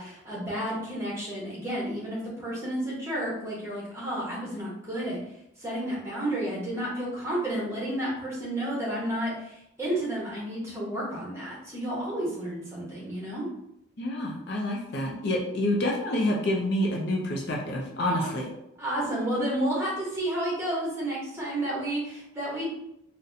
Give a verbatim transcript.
a bad connection, again, even if the person is a jerk, like you're like, oh, I was not good at setting that boundary. I did not feel confident letting that person know that I'm not into them. I need to work on that. So you'll always learn something, you know? Yeah, I like that. Yet you definitely have given me a new perspective, honestly. Awesome. Well, then we'll have to see how it goes the next time that we that we